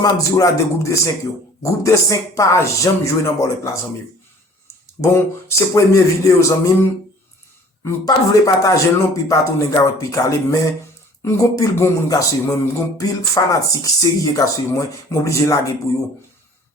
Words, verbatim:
m'a dit là de groupe de cinq yo. Groupe de cinq pas jamais jouer dans le place ami. Bon, c'est première vidéo ami. M'pas voulais partager non puis pas tourner garotte puis caler mais m'gon pile bon moun ka suivre moi, m'gon pile fanatique sérieux ka suivre moi, m'obligé laguer pour yo.